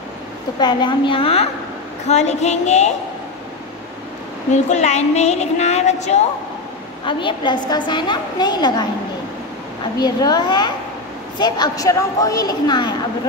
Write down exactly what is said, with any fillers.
तो पहले हम यहाँ ख लिखेंगे, बिल्कुल लाइन में ही लिखना है बच्चों। अब ये प्लस का साइन हम नहीं लगाएंगे। अब ये र है, सिर्फ अक्षरों को ही लिखना है। अब